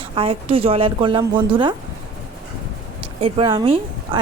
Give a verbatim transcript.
আর একটু জল অ্যাড করলাম বন্ধুরা। এরপর আমি